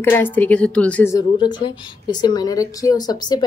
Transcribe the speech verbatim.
इस तरीके से तुलसी ज़रूर रख लें जैसे मैंने रखी है। और सबसे